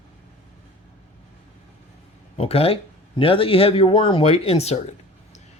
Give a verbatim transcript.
Okay, now that you have your worm weight inserted,